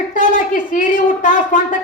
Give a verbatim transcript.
ಸೀರೆ ಊಟ ಸ್ವಂತ